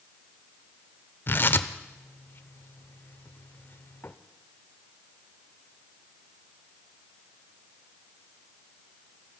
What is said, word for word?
(no speech)